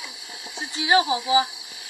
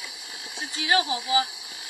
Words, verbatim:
是鸡肉火锅。